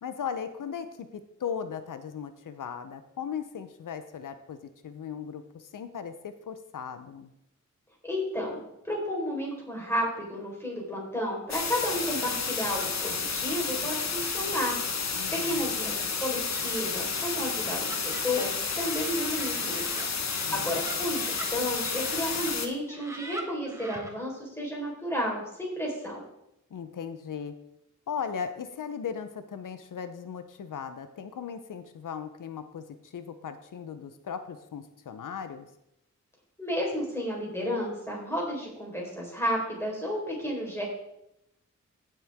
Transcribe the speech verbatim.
Mas olha, e quando a equipe toda está desmotivada, como incentivar esse olhar positivo em um grupo sem parecer forçado? Então, propor um momento rápido no fim do plantão para cada um compartilhar algo positivo pode funcionar. Pequenas Hum. metas coletivas, como ajudar as pessoas, também diminuem o clima. Agora, o importante é criar um ambiente onde reconhecer avanços seja natural, sem pressão. Entendi. Olha, e se a liderança também estiver desmotivada, tem como incentivar um clima positivo partindo dos próprios funcionários? Mesmo sem a liderança, rodas de conversas rápidas ou pequenos gestos